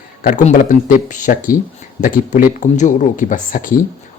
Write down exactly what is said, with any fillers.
Kat kum bala pentip syaki daki pulit kumju ru ki ba saki